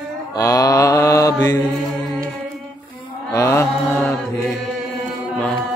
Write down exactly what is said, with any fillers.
Ave, Ave,